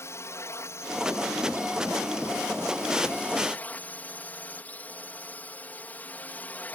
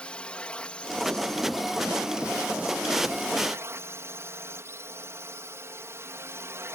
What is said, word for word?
(no speech)